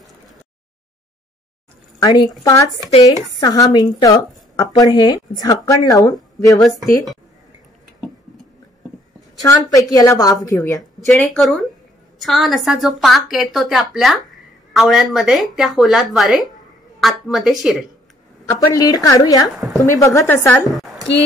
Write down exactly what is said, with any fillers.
आणि पाच ते सहा मिनिटं आपण हे झाकण लावून व्यवस्थित छानपैकी याला वाफ घेऊया, जेणेकरून छान असा जो पाक येतो ते आपल्या आवळ्यांमध्ये त्या होलाद्वारे आतमध्ये शिरेल. आपण लीड काढूया. तुम्ही बघत असाल की